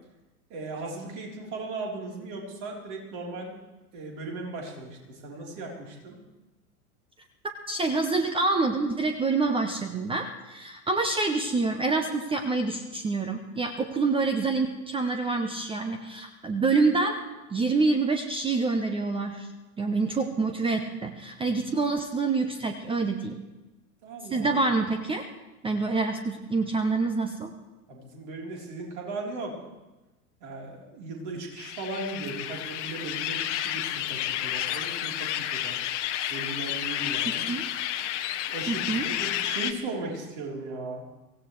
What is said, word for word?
E, hazırlık eğitimi falan aldınız mı yoksa direkt normal e, bölüme mi başlamıştın? Sen nasıl yapmıştın? Şey hazırlık almadım. Direkt bölüme başladım ben. Ama şey düşünüyorum. Erasmus yapmayı düşünüyorum. Ya okulun böyle güzel imkanları varmış yani. Bölümden yirmi yirmi beş kişiyi gönderiyorlar. Ya beni çok motive etti. Hani gitme olasılığım yüksek, öyle diyeyim. Allah Sizde var Allah. mı peki? Yani böyle Erasmus imkanlarınız nasıl? Ya bizim bölümde sizin kadar yok. Yani yılda üç kişi falan gidiyor. Kaç yılda elli beş kişi gidiyor fakültede. Öyle bir fakültede. Bölümler değil yani. O Hı hı. şekilde şeyi sormak istiyorum ya.